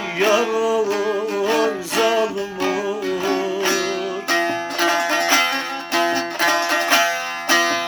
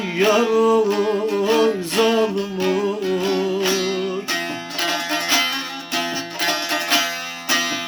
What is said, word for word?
Yar oy zalim oy.